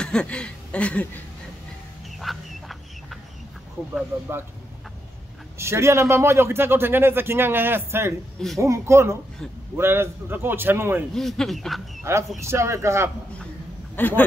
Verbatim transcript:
Kuba babaki. Sheria namba moja, ukitaka utengeneza kinganga hairstyle, huu mkono utakuwa uchanue hivi. Alafu kishaweka hapa.